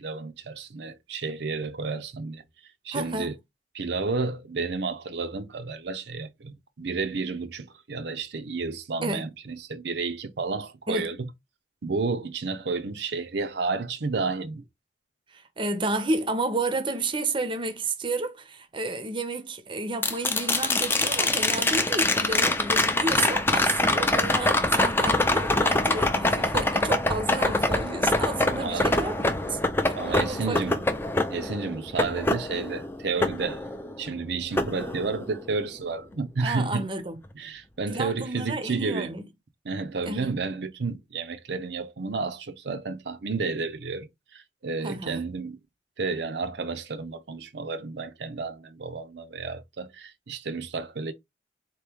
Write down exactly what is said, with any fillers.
pilavın içerisine şehriye de koyarsan diye. Hı hı. Şimdi pilavı benim hatırladığım kadarıyla şey yapıyorduk. Bire bir buçuk ya da işte iyi Evet. ıslanmayan pirinçse bire iki falan su Evet. koyuyorduk. Bu içine koyduğumuz şehriye hariç mi dahil mi? E, dahil ama bu arada bir şey söylemek istiyorum. E, yemek e, yapmayı bilmem dedin ama herhalde değil. Pilavı biliyorsun. Aslında mutfağa sen kendin bence çok fazla yemek yapıyorsun. Aslında bir şey Aa, yapmıyorsun. ama Mutfak. Esin'cim, Esin'cim bu sadece şeyde, teoride. Şimdi bir işin pratiği var, bir de teorisi var, değil mi? Aa, anladım. Ben Pilav teorik bunlara fizikçi en iyi gibiyim. örnek. Tabii canım, ben bütün yemeklerin yapımını az çok zaten tahmin de edebiliyorum. Hı Ee, hı. kendim de yani arkadaşlarımla konuşmalarından, kendi annem babamla veyahut da işte müstakbel